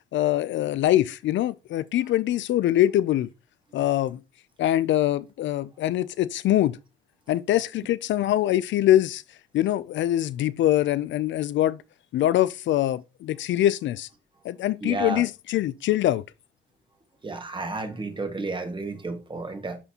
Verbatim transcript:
uh, uh, life. You know, uh, T twenty is so relatable, uh, and uh, uh, and it's it's smooth. And Test cricket somehow I feel is, you know, has is deeper and and has got lot of uh, like seriousness. And, and T twenty Yeah, is chill chilled out. yeah, I agree, totally agree with your point.